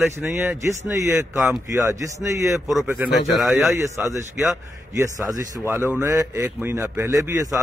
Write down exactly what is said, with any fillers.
नहीं है। जिसने ये काम किया, जिसने ये प्रोपेगेंडा चलाया, ये साजिश किया, ये साजिश वालों ने एक महीना पहले भी ये